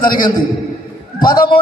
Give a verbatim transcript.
జరిగింది. పదమూడు